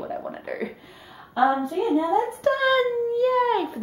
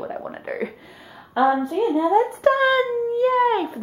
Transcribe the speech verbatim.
what I want to do. Um, so yeah, now that's done. Yay! For